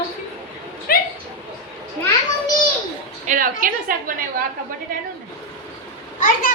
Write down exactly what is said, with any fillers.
ના મમ્મી એલા કેનું શાક બનાવ્યું આખા બટેટાનું ને